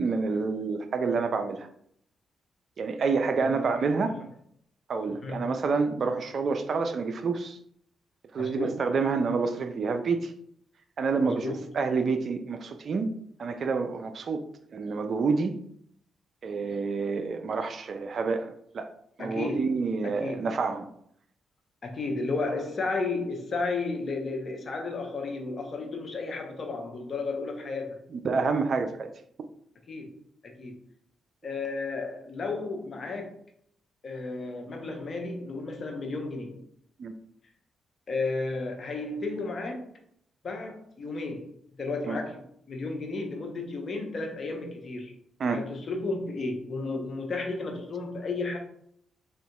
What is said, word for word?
من الحاجة اللي أنا بعملها. يعني أي حاجة أنا بعملها، أقول لك أنا مثلا بروح الشغل وأشتغل عشان أجيب فلوس. الفلوس دي بستخدمها إن أنا بصرف بيها في بيتي. أنا لما بشوف أهل بيتي مبسوطين أنا كده ببقى مبسوط إن مجهودي آه، ما راحش هباء، لا اكيد مجهودي آه، اكيد نفعهم. اكيد اللي هو السعي السعي ل- ل- لاسعاد الاخرين، والاخرين دول مش اي حد طبعا، دول الدرجه الاولى في حياتك. ده أهم حاجة في حياتي. اكيد اكيد. آه لو معاك آه مبلغ مالي، نقول مثلا مليون جنيه، مم. آه هينتهوا معاك بعد يومين. دلوقتي مم. معاك مليون جنيه لمده يومين ثلاث ايام بالكتير، مم. هتصرفهم في ايه؟ وم- ومتاح ليك انك تصرفهم في اي حاجه.